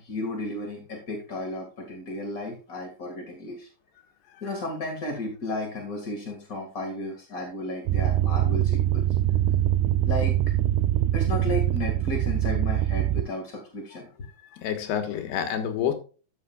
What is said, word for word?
hero delivering epic dialogue, but in real life, I forget English. You know, sometimes I reply conversations from five years ago like they are Marvel sequels. Like, it's not like Netflix inside my head without subscription. Exactly. A- And the worst